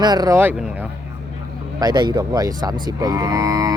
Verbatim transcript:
ห้าร้อยเป็นเนาะไปได้อยู่ดอกร้อยสามสิบได้อยู่